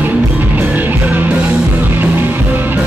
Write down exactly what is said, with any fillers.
(no speech)